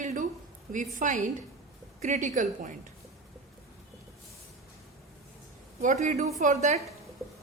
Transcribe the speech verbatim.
we'll do? We find critical point. What we do for that?